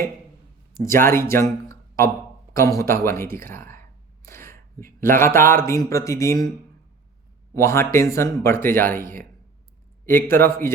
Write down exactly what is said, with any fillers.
जारी जंग अब कम होता हुआ नहीं दिख रहा है। लगातार दिन प्रतिदिन वहाँ टेंशन बढ़ते जा रही है। एक तरफ